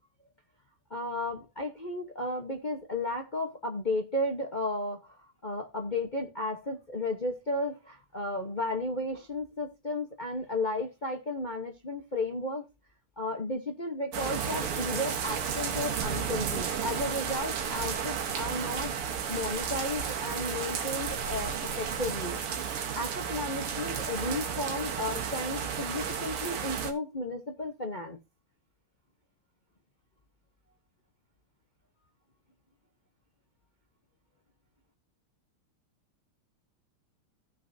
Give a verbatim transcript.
Uh, I think uh, because a lack of updated uh, uh, updated assets registers, uh, valuation systems, and a life cycle management frameworks, uh, digital records are either absent or incomplete. As a result, assets are not monetized and maintained uh, effectively. Asset management reform uh, can significantly improve municipal finance.